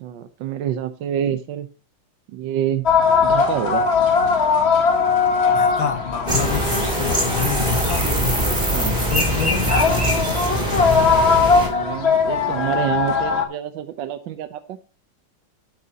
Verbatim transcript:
अच्छा, तो मेरे हिसाब से सर ये झापा होगा। झपा बावला झपा। हाँ। हाँ, एक तो हमारे यहाँ होते हैं सबसे ज़्यादा। सबसे पहला ऑप्शन क्या था आपका?